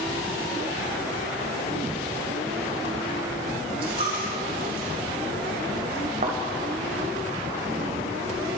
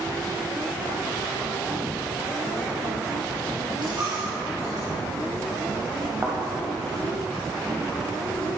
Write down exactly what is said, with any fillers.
(no speech)